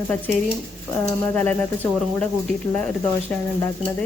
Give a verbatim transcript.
പച്ചരിയും നമ്മൾ തലേന്നത്തെ ചോറും കൂടെ കൂട്ടിയിട്ടുള്ള ഒരു ദോശയാണ് ഉണ്ടാക്കുന്നത്.